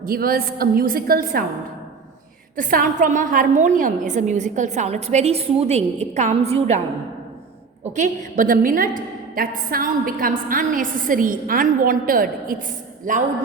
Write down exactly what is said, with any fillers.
give us a musical sound. The sound from a harmonium is a musical sound. It's very soothing. It calms you down. Okay? But the minute that sound becomes unnecessary, unwanted, it's loud